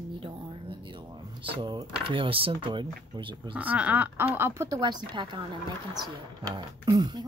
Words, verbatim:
Needle arm. The needle arm. So if we have a synthoid, where's it? Where's the synthoid? Uh, I'll, I'll put the Webson pack on and they can see it. All right.